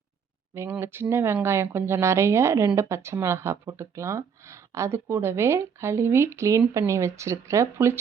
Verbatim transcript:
வெங்க சின்ன வெங்காயம் கொஞ்சம் நிறைய, ரெண்டு பச்சை மிளகாய் போட்டுக்கலாம். அது கூடவே கழுவி க்ளீன் பண்ணி வச்சுருக்கிற புளிச்ச